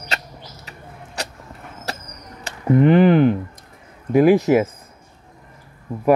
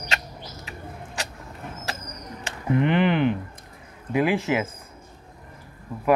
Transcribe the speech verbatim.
Mmm, delicious. Wow.